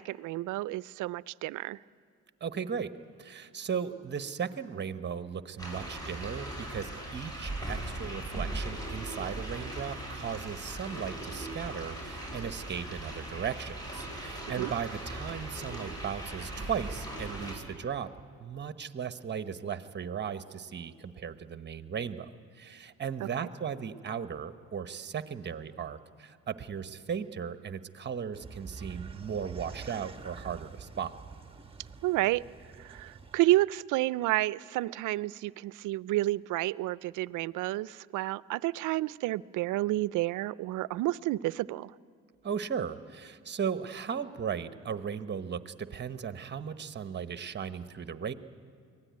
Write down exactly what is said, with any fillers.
second rainbow is so much dimmer. Okay, great. So the second rainbow looks much dimmer because each extra reflection inside a raindrop causes some light to scatter and escape in other directions. And by the time sunlight bounces twice and leaves the drop, much less light is left for your eyes to see compared to the main rainbow. And Okay. that's why the outer or secondary arc appears fainter and its colors can seem more washed out or harder to spot. All right. Could you explain why sometimes you can see really bright or vivid rainbows, while other times they're barely there or almost invisible? Oh, sure. So, how bright a rainbow looks depends on how much sunlight is shining through the rainbow.